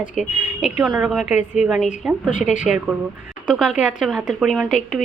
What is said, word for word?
আজকে একটু অন্যরকম একটা রেসিপি বানিয়েছিলাম, তো সেটাই শেয়ার করব। তো কালকে রাত্রে ভাতের পরিমাণটা একটু